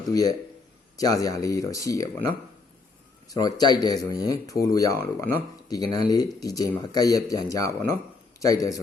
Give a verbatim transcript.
သူရဲ့ကြစရာလေးတော့ရှိရပေါ့နော်ဆိုတော့ကြိုက်တယ်ဆိုရင်ထိုးလို့ရအောင်လို့ပေါ့နော်ဒီကဏ္ဍလေးဒီချိန်မှာကက်ရက်ပြန်ကြပါပေါ့နော်ကြိုက်တယ်